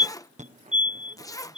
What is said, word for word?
(no speech)